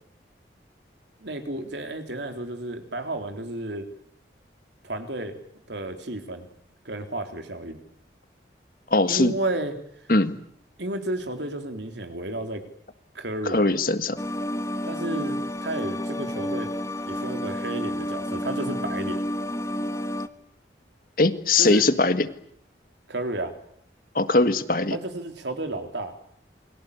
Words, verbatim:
内部简简单来说就是白话文就是团队的气氛跟化学效应。哦，是。因为嗯，因为这支球队就是明显围绕在 Curry Curry 身上，但是他也这个球队也需要一个黑脸的角色，他就是白脸。哎，谁是白脸 ？Curry 啊。哦 ，Curry 是白脸。他就是球队老大。